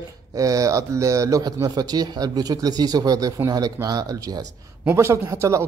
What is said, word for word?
لوحة المفاتيح البلوتوث التي سوف يضيفونها لك مع الجهاز مباشرة حتى لا